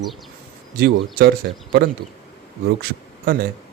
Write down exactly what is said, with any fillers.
જીવો ચરશે, પરંતુ વૃક્ષ અને